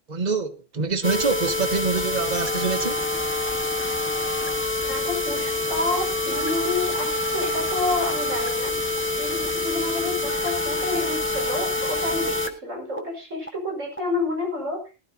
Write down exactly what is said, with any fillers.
বন্ধু, তুমি কি শুনেছো পুষ্পা থ্রি মুভি আবার আসতে চলেছে? দেখো, পুষ্পা থ্রি মুভি আসছে এটা তো আমি জানি না, কিন্তু কিছুদিন আগে যে পুষ্পা টু টা রিলিজ হলো তো ওটা আমি দেখেছিলাম, তো ওটার শেষটুকু দেখে আমার মনে হলো